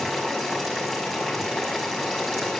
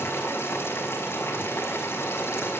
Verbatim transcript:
(no speech)